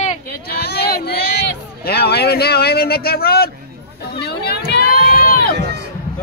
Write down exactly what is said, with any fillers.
Good job, Nick. Now, Eamon, now, Eamon, make that run. Oh, no, no, no.